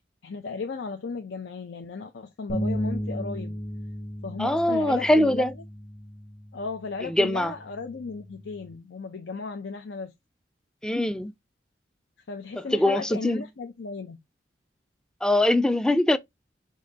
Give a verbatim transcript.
احنا تقريبا على طول متجمعين، لان انا اصلا بابايا ومامتي قرايب، فهم اصلا اه العيله حلو ده. كلها. اه، فالعيله اتجمعوا. كلها قرايب من ناحيتين، هما بيتجمعوا عندنا احنا بس. امم. فبتحس ان احنا فبتبقوا بقى كاننا مبسوطين. احنا بيت العيله. اه انت انت